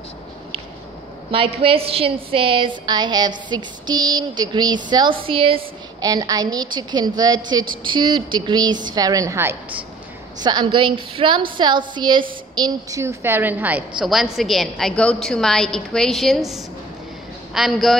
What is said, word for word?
My question says I have sixteen degrees Celsius and I need to convert it to degrees Fahrenheit. So I'm going from Celsius into Fahrenheit. So once again, I go to my equations. I'm going